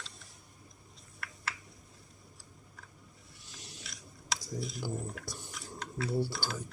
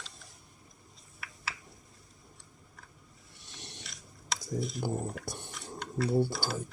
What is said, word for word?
Це болт. Болт гайки.